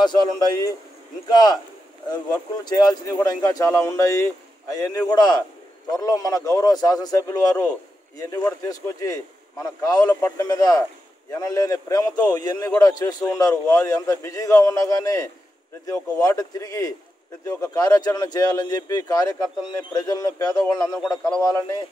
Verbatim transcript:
అవకాశాలు ఉన్నాయి. ఇంకా వర్కులు చేయాల్సినవి కూడా ఇంకా చాలా ఉన్నాయి. అవన్నీ కూడా త్వరలో మన గౌరవ శాసనసభ్యులు వారు ఇవన్నీ కూడా తీసుకొచ్చి మన కావలపట్నం మీద ఎనలేని ప్రేమతో ఇవన్నీ కూడా చేస్తూ ఉన్నారు. వారు ఎంత బిజీగా ఉన్నా కానీ ప్రతి ఒక్క వార్డు తిరిగి ప్రతి ఒక్క కార్యాచరణ చేయాలని చెప్పి కార్యకర్తలని, ప్రజలను, పేదవాళ్ళని అందరూ కూడా కలవాలని